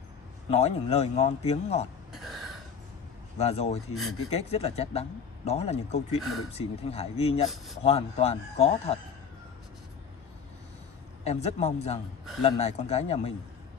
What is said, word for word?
nói những lời ngon tiếng ngọt, và rồi thì những cái kết rất là chát đắng. Đó là những câu chuyện mà đội sĩ Nguyễn Thanh Hải ghi nhận hoàn toàn có thật. Em rất mong rằng lần này con gái nhà mình